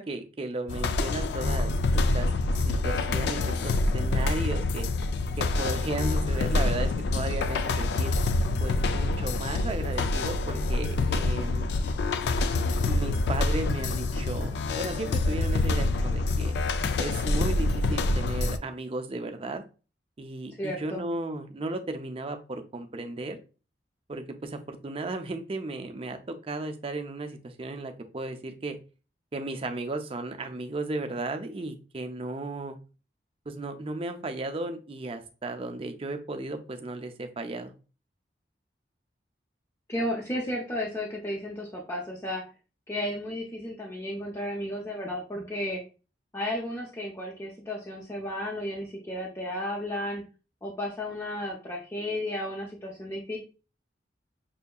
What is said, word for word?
que, que lo mencionan todas estas situaciones, estos escenarios que, que podrían suceder, la verdad es que todavía me hace sentir pues mucho más agradecido porque eh, mis padres me han dicho, bueno, siempre tuvieron esa idea como de que es muy difícil tener amigos de verdad y, y yo Cierto. no, no lo terminaba por comprender porque pues afortunadamente me, me ha tocado estar en una situación en la que puedo decir que, que mis amigos son amigos de verdad y que no, pues no, no me han fallado y hasta donde yo he podido pues no les he fallado. Qué bu sí es cierto eso de que te dicen tus papás, o sea, que es muy difícil también ya encontrar amigos de verdad, porque hay algunos que en cualquier situación se van, o ya ni siquiera te hablan, o pasa una tragedia, o una situación difícil